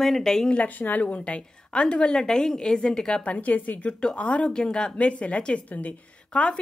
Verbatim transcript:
Dyeing లక్షణాలు ఉంటాయి. అందువల్ల డైయింగ్ ఏజెంట్గా పనిచేసి జుట్టు ఆరోగ్యంగా మెరిసేలా చేస్తుంది. కాఫీ